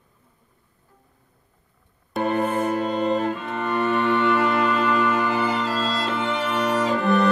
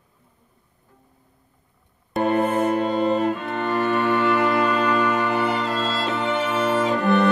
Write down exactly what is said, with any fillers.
(no speech)